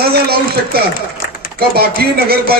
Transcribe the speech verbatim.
लावू शकतात का बाकी नगरपालिका